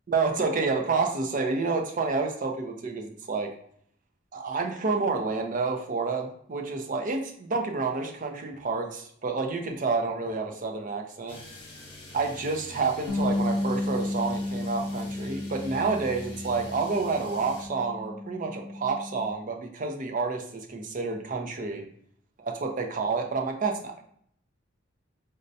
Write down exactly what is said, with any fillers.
No, it's okay. Yeah, the pasta's the same. And you know, it's funny. I always tell people too, because it's like I'm from Orlando, Florida, which is like it's don't get me wrong, there's country parts, but like you can tell I don't really have a southern accent. I just happened to like when I first wrote a song, it came out country. But nowadays, it's like I'll go write a rock song or pretty much a pop song, but because the artist is considered country, that's what they call it. But I'm like, that's not.